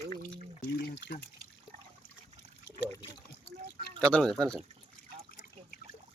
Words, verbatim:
কত ফেলেছেন?